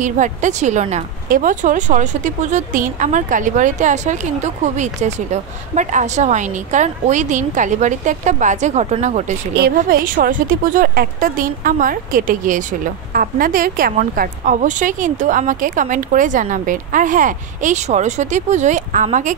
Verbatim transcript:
ভিড়ভাট্টা ছিল না। এবছর সরস্বতী পুজোর দিন আমার কালীবাড়িতে আসার কিন্তু খুবই ইচ্ছা ছিল, বাট আসা হয়নি, কারণ ওই দিন কালীবাড়িতে একটা বাজে ঘটনা ঘটেছিল। এভাবেই সরস্বতী পুজোর একটা দিন আমার কেটে গিয়েছিল। আপনাদের কেমন কাট অবশ্যই কিন্তু আমাকে কমেন্ট করে জানাবেন। আর হ্যাঁ, এই সরস্বতী পুজোয় আমাকে